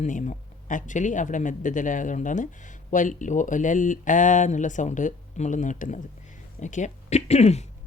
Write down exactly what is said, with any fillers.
നിയമം. ആക്ച്വലി അവിടെ മെദ്ദലായതുകൊണ്ടാണ് വൽ ലൽ ആ എന്നുള്ള സൗണ്ട് നമ്മൾ നീട്ടുന്നത്. ഓക്കെ,